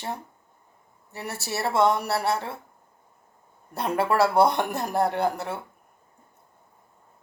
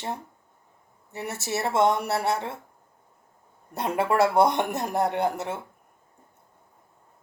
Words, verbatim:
నిన్న చీర బాగుందన్నారు, దండ కూడా బాగుందన్నారు అందరూ.